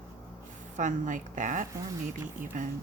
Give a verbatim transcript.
fun like that, or maybe even